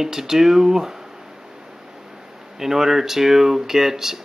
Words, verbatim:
to do in order to get